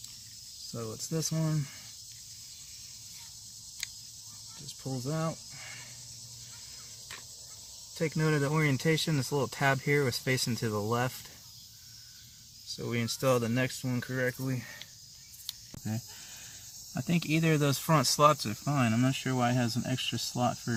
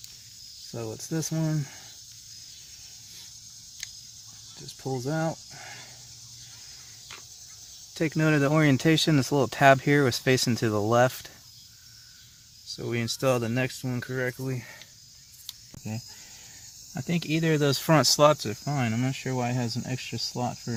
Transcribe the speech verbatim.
So it's this one. Just pulls out. Take note of the orientation. This little tab here was facing to the left. So we installed the next one correctly. Okay. I think either of those front slots are fine. I'm not sure why it has an extra slot for